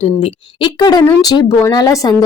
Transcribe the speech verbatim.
కనిపిస్తుంది. ఇక్కడ నుంచి బోనాల సంద